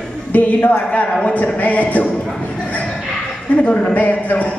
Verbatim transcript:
Then you know I got, I went to the bathroom. Let me go to the bathroom.